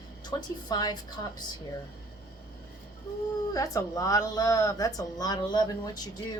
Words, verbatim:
twenty-five cups here. Ooh, that's a lot of love. That's a lot of love in what you do.